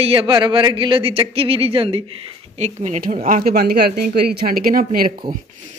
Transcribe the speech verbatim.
बारह बारह किलो की चक्की भी नहीं जाती। एक मिनट हम आके बंद करते हैं, एक बार छंड के ना अपने रखो।